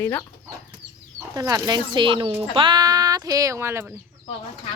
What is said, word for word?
นี่เนาะตลาดแรงซีหนูป้าเทออกมาเลยแบบนี้